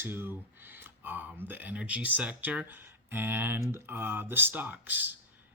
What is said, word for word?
to um, the energy sector and uh, the stocks.